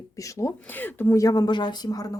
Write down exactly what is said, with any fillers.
пішло. Тому я вам бажаю всім гарного